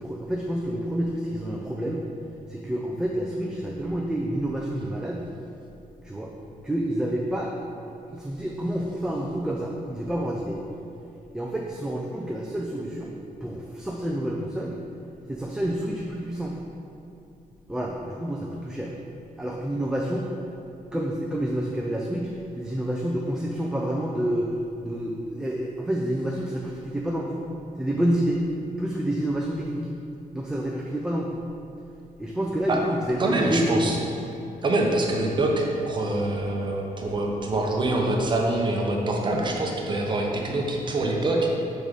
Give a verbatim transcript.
En fait, je pense que le premier truc, c'est qu'ils ont un problème, c'est que en fait, la Switch, ça a tellement été une innovation de malade, tu vois, qu'ils n'avaient pas. Ils se sont dit, comment on fait un truc comme ça? Ils ne devaient pas avoir d'idée. Et en fait, ils se sont rendus compte que la seule solution pour sortir une nouvelle console, c'est de sortir une Switch plus puissante. Voilà, du coup, moi, ça coûte plus cher. Alors qu'une innovation, comme, comme les innovations qu'avait la Switch, des innovations de conception, pas vraiment de. de en fait, c'est des innovations qui ne se répercutaient pas dans le coût. C'est des bonnes idées, plus que des innovations techniques. Donc ça ne se répercutait pas dans le coût. Et je pense que là, ah, coup, vous quand même, je pense. Quand même, parce que les docs, pour, euh, pour euh, pouvoir jouer en mode salon et en mode portable, je pense qu'il doit y avoir une techno qui, pour l'époque,